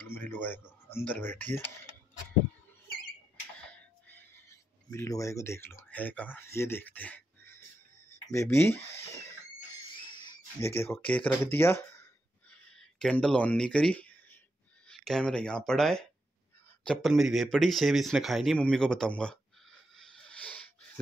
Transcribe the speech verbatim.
मेरी लुगाई को अंदर बैठी है, मेरी लुगाई को देख लो है कहाँ, ये देखते हैं। बेबी ये देखो केक रख दिया, कैंडल ऑन नहीं करी, कैमरा यहाँ पड़ा है, चप्पल मेरी वे पड़ी, सेब इसने खाई नहीं, मम्मी को बताऊंगा।